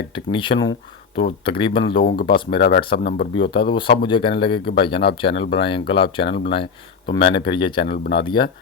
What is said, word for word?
Technician हूँ, तो तकरीबन लोगों के पास मेरा व्हाट्सअप नंबर भी होता है, तो वो सब मुझे कहने लगे कि भाईजान आप चैनल बनाएं, अंकल आप चैनल बनाएं। तो मैंने फिर ये चैनल बना दिया